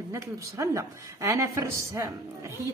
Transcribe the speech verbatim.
بنات البشره لا، انا فرشتها حيت